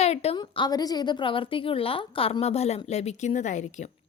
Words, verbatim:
ായിട്ടും അവർ ചെയ്ത പ്രവർത്തിക്കുള്ള കർമ്മഫലം ലഭിക്കുന്നതായിരിക്കും.